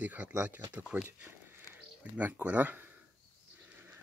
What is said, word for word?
Hát látjátok, hogy, hogy mekkora.